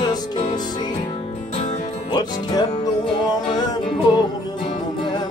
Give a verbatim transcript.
Can you see what's kept the woman holding?